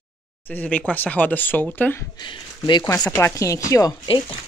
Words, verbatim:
Vocês veem com essa roda solta. Veio com essa plaquinha aqui, ó. Eita,